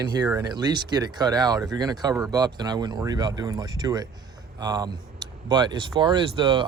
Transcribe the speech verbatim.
in here and at least get it cut out. If you're going to cover it up, then I wouldn't worry about doing much to it. Um, but as far as the